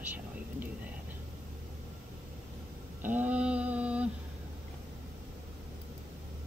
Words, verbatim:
Gosh, how do I even do that? Uh,